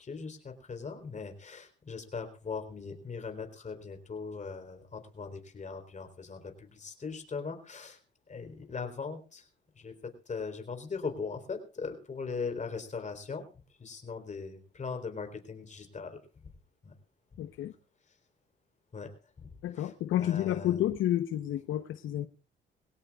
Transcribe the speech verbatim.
compliqué jusqu'à présent, mais j'espère pouvoir m'y m'y remettre bientôt euh, en trouvant des clients puis en faisant de la publicité justement. Et la vente, j'ai fait, euh, j'ai vendu des robots en fait euh, pour les- la restauration, puis sinon des plans de marketing digital. Ouais. Ok, Ouais. d'accord. Et quand tu dis la Euh, photo, tu, tu faisais quoi précisément?